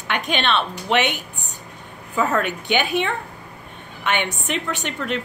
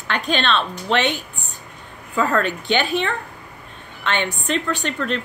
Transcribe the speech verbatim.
I cannot wait for her to get here. I am super, super duper